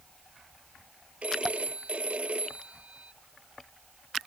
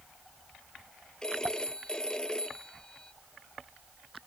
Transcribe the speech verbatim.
(no speech)